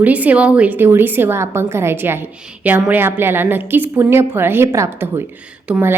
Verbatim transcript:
जेवढी सेवा होईल तेवढी सेवा आपण करायची आहे. यामुळे आपल्याला नक्कीच पुण्यफळ हे प्राप्त होईल. तुम्हाला